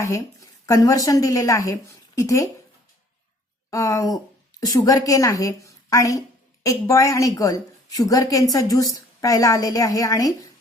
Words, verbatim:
आहे, कन्व्हर्शन दिलेलं आहे, इथे शुगर केन आहे आणि एक बॉय आणि गर्ल शुगर केनचा ज्यूस प्यायला आलेले आहे आणि